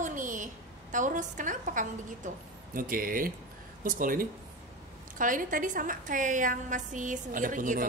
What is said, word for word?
nih, Taurus, kenapa kamu begitu? Oke. Okay. Terus kalau ini? Kalau ini tadi sama kayak yang masih sendiri gitu.